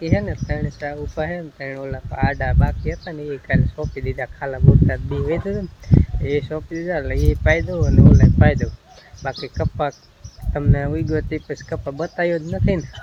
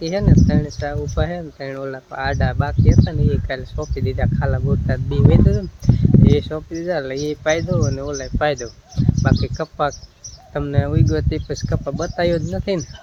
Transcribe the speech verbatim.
એ છે ને ત્રણ સા ઊભા છે ને ત્રણ ઓલા આડા બાકી હતા ને એ કાલે સોંપી દીધા ખાલા બોટાદ બી વેચો એ સોંપી દીધા એટલે એ પાઈ દઉં અને ઓલા પાઈ દઉં. બાકી કપા તમને ઉગ્યો તે પછી કપા બતાવ્યો જ નથી ને